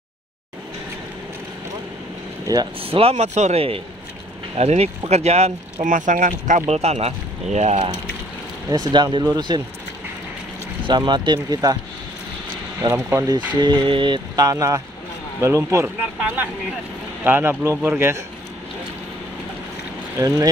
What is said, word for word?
Ya, selamat sore. Hari ini pekerjaan pemasangan kabel tanah. Ya, ini sedang dilurusin sama tim kita dalam kondisi tanah berlumpur. Tanah berlumpur, guys. Ini